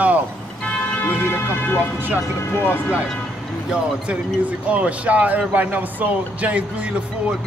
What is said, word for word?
Yo, we'll hear them come through off the track of the pause like, yo, to the music. Oh, shout out everybody, never sold James Gleeler Ford.